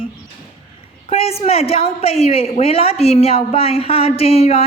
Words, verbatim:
ခရစ်စမတ်ကျောင်းပိတ်၍ဝေလာပြည်မြောက်ပိုင်းဟာတင်ရွာ